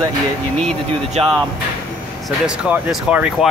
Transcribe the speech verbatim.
that you, you need to do the job. So this car, this car requires